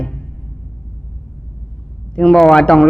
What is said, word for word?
ถึงบอกว่าต้อง